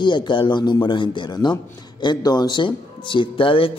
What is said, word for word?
y acá los números enteros, ¿no? Entonces, si está de